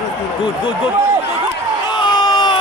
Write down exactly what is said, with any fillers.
Good, good, good.